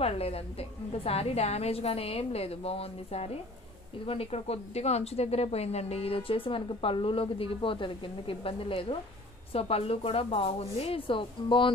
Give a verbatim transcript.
పడలేదు అంతే. ఇంకా శారీ డ్యామేజ్ గానే ఏం లేదు, బాగుంది శారీ. ఇదిగోండి ఇక్కడ కొద్దిగా అంచు దగ్గరే పోయిందండి. ఇది వచ్చేసి మనకి పళ్ళులోకి దిగిపోతుంది కిందకి, ఇబ్బంది లేదు. సో పళ్ళు కూడా బాగుంది. సో బాగుంది.